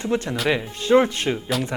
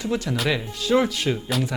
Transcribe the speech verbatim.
유튜브 채널에 쇼츠 영상